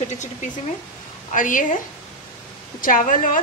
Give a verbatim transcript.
छोटी छोटी पीसी में। और ये है चावल और